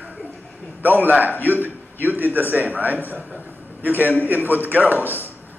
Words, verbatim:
Don't laugh. You, you did the same, right? You can input girls.